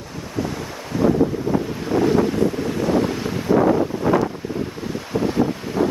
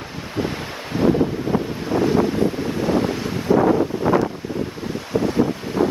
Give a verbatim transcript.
(no speech)